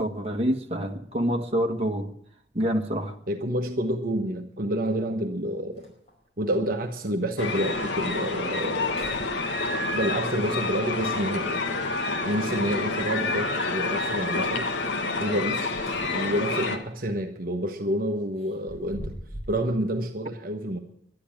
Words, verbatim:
في باريس، فهيكون ماتش برضه جامد صراحة. هيكون ماتش كله هجوم يعني، كلنا قاعدين عند ال وده وده عكس اللي بيحصل دلوقتي في ال- ده العكس اللي بيحصل دلوقتي في السنين. ينسى ان هي بتلعب ارسنال مثلا وباريس، ونفس العكس هناك اللي هو برشلونة و- وانتر، برغم ان ده مش واضح قوي في الماتش.